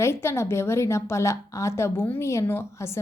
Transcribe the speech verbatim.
ರೈತನ ಬೆವರಿನ ಫಲ. ಆತ ಭೂಮಿಯನ್ನು ಹಸ